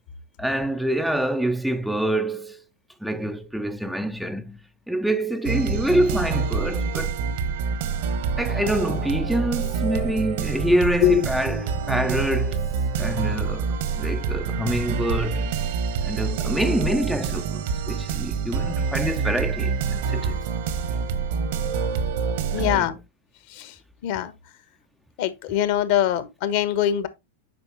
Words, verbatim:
And uh, yeah, you see birds, like you previously mentioned. In big cities, you will find birds, but like I don't know, pigeons maybe. Here I see par- parrots and uh, like uh, hummingbird and uh, many many types of birds, which you, you wouldn't find this variety in cities. And uh, Yeah, yeah. Like, you know, the again going back.